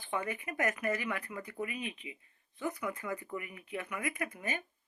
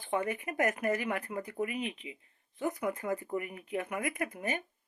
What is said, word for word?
სხვა და იქნება ერთნაირი მათემატიკური ნიჭი. ზოგს მათემატიკური ნიჭი აქვს, მაგითად მე